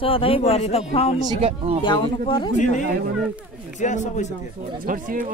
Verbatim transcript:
सधैँ गरी त खुवाउनु भ्याउनु पर्यो।